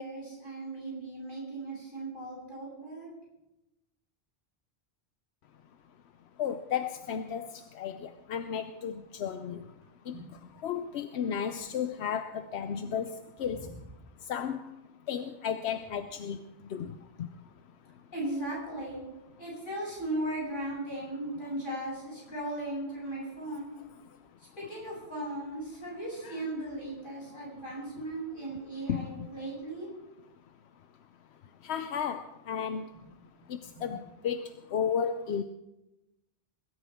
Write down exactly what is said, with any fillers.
and maybe making a simple tote bag. Oh, that's fantastic idea. I'm meant to join you. It would be nice to have a tangible skills, something I can actually do. Exactly. It feels more grounding than just scrolling through my phone. Speaking of phones, have you seen the latest advancement in A I lately? I have, and it's a bit overwhelming.